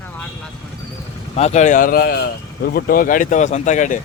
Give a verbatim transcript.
ಮಾತಾಡಿ ಯಾರ ಇವ್ರು ಬಿಟ್ಟು ಗಾಡಿ ತವ ಸ್ವಂತ ಗಾಡಿ